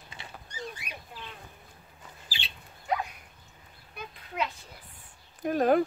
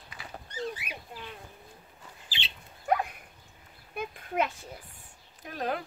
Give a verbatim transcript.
Look at them. They're precious. Hello.